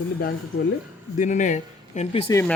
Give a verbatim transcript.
వెళ్ళి బ్యాంకుకి వెళ్ళి దీనినే ఎన్పిసి